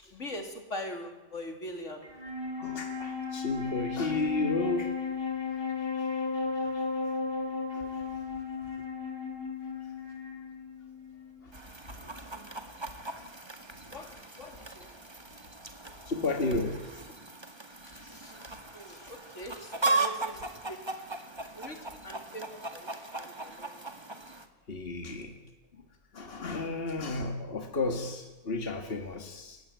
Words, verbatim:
Be a superhero or a villain. Superhero. What what did you say? Superhero. Oh, okay. Superheroes is rich and famous for his crime alone. He, uh, of course, rich and famous.